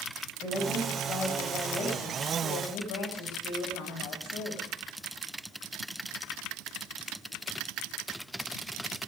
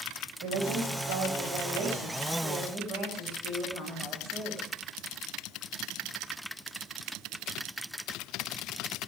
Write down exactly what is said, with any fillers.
Religion describes the variation that many branches do upon held truth.